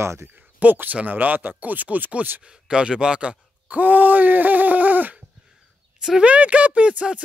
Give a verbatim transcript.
radi. Pokuca na vrata, kuc, kuc, kuc, kaže baka, ko je? Crvenka pizza,